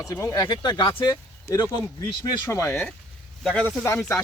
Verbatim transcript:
এবং এক একটা গাছে এরকম গ্রীষ্মের সময়ে দেখা যাচ্ছে যে আমি